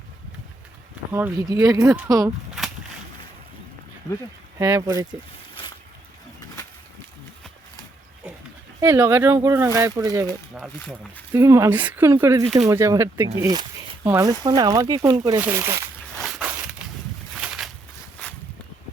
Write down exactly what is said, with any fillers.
আমার ভিডিও একদম হ্যাঁ পড়েছে। এই লগাটা রং করো না, গায়ে পড়ে যাবে। তুমি মানুষ খুন করে দিতে মজা বাড়তে গিয়ে, মানুষ মানে আমাকে খুন করে ফেলতে।